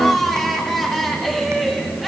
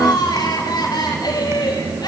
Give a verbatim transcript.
(no speech)